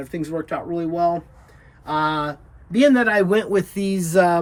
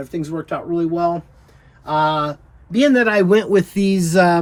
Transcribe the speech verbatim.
Things worked out really well. Uh, being that I went with these uh,